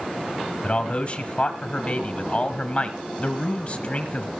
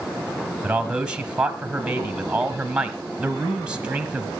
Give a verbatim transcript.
But although she fought for her baby with all her might, the rude strength of